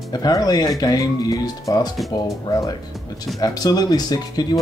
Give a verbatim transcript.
Apparently a game used Basketball Relic, which is absolutely sick. Could you